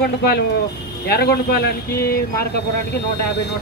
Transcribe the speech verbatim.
ఎర్రగొండపాలెం ఎర్రగొండపాలెంకి మార్కాపురానికి నూట యాభై నూట